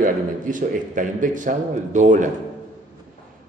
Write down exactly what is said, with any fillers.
alimenticio está indexado al dólar.